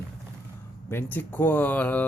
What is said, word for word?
Manticore